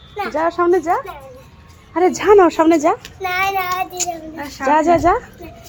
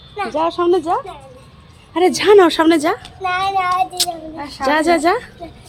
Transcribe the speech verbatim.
যা সামনে যা, আরে যা না সামনে যা, যা যা যা।